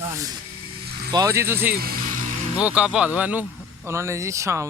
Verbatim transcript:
ਹਾਂਜੀ ਪਾਓ ਜੀ ਤੁਸੀਂ ਉਹ ਕੱਪ ਪਾ ਦਿਓ ਇਹਨੂੰ ਉਹਨਾਂ ਨੇ ਜੀ ਸ਼ਾਮ